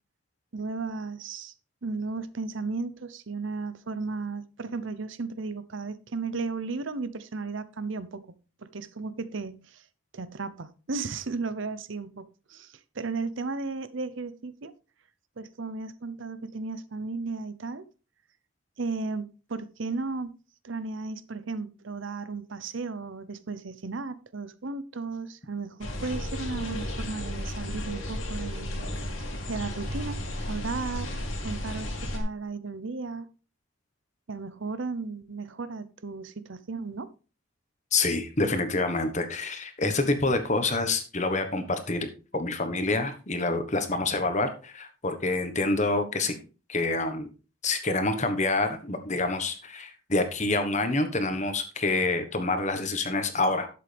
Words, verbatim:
nuevas, nuevos pensamientos y una forma, por ejemplo, yo siempre digo, cada vez que me leo un libro, mi personalidad cambia un poco, porque es como que te, te atrapa, lo veo así un poco. Pero en el tema de, de ejercicio, pues como me has contado que tenías familia y tal, eh, ¿por qué no planeáis, por ejemplo, dar un paseo después de cenar, todos juntos? A lo mejor puede ser una buena forma de salir un poco de, de la rutina, hablar, contaros qué tal ha ido el día y a lo mejor mm, mejora tu situación, ¿no? Sí, definitivamente. Este tipo de cosas yo lo voy a compartir con mi familia y la- las vamos a evaluar porque entiendo que sí, que um, si queremos cambiar, digamos, de aquí a un año, tenemos que tomar las decisiones ahora,